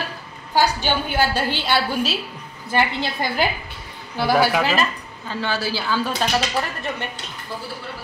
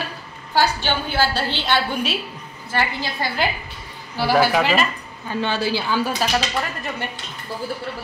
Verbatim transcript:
First jom huwa dahi ar bundi. Jaha kinya favorite. Nodo husband. Ar nodo nya am do taka do pore te jom me. Babu do pore